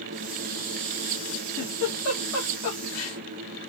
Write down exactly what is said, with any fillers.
(no speech)